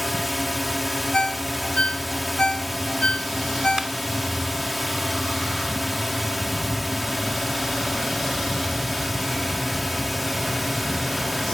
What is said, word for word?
(no speech)